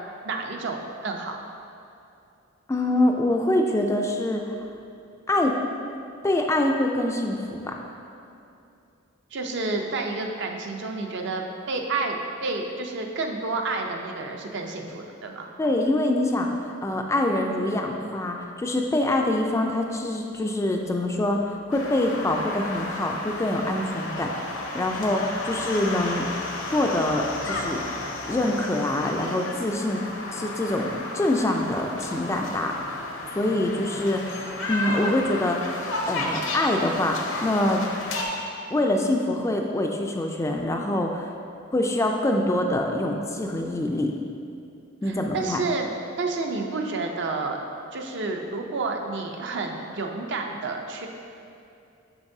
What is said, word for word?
哪一种更好？嗯，我会觉得是爱，被爱会更幸福吧。就是在一个感情中，你觉得被爱、被就是更多爱的那个人是更幸福的，对吗？对，因为你想，呃，爱人如养花，就是被爱的一方，他是就是怎么说，会被保护的很好，会更有安全感，然后就是能获得就是认可啊，然后自信是这种正向的情感吧。所以就是，嗯，我会觉得，呃，爱的话，那为了幸福会委曲求全，然后会需要更多的勇气和毅力。你怎么但是，看？但是你不觉得，就是如果你很勇敢的去